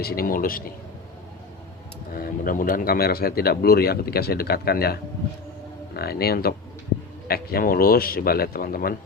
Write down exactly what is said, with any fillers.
Di sini mulus nih. Nah, mudah-mudahan kamera saya tidak blur ya ketika saya dekatkan ya. Nah, ini untuk X nya mulus, coba lihat teman-teman.